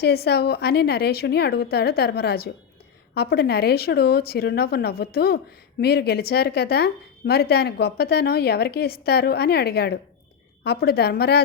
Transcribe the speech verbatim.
చేశావు అని నరేషుని అడుగుతాడు ధర్మరాజు. అప్పుడు నరేషుడు చిరునవ్వు నవ్వుతూ, మీరు గెలిచారు కదా, మరి దాని గొప్పతనం ఎవరికి ఇస్తారు అని అడిగాడు. అప్పుడు ధర్మరాజు